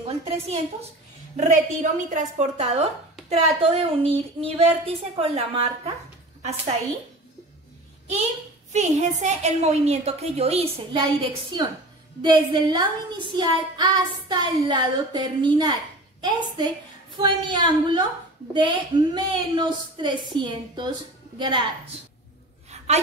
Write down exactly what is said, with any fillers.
tengo el trescientos, retiro mi transportador, trato de unir mi vértice con la marca hasta ahí y fíjense el movimiento que yo hice, la dirección desde el lado inicial hasta el lado terminal. Este fue mi ángulo de menos trescientos grados.